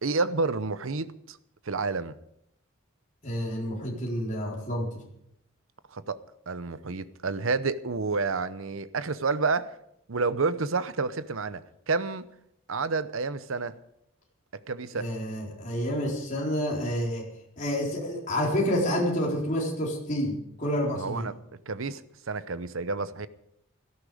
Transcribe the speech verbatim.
ايه اكبر محيط في العالم؟ آه، المحيط الأطلنطي. خطأ، المحيط الهادئ. ويعني اخر سؤال بقى، ولو جاوبت صح تبقى كسبت معانا. كم عدد ايام السنة الكبيسة؟ آه، أيام السنة آه، آه، س- على فكرة ساعات بتبقى ثلاثمية وستة وستين كل أربع ما هو سنين. انا الكبيسة، السنة الكبيسة اجابة صحيحة.